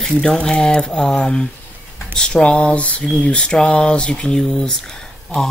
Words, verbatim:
If you don't have um, straws, you can use straws. You can use